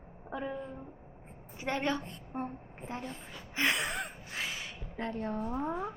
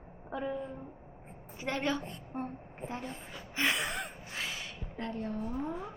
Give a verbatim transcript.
얼음 기다려. 어 기다려. 기다려.